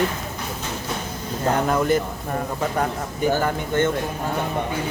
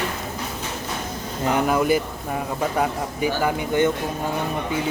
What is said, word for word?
Yan na ulit mga kabatak, update namin kayo kung anong mapili